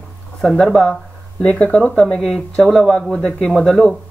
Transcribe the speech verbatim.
ಸಂದರ್ಭ ಲೇಖಕರು ತಮಗೆ ಚೌಲವಾಗುವುದಕ್ಕೆ ಮೊದಲು